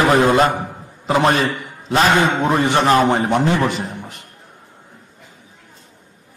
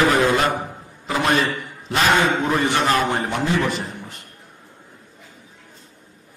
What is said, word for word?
गयो होला तर मैले लाग्यो कुरो यो जग्गामा मैले भन्नै पर्छ हेर्नुहोस्